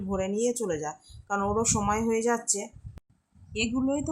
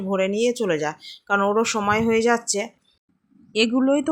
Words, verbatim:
ভরে নিয়ে চলে যায়, কারণ ওরও সময় হয়ে যাচ্ছে। এগুলোই তো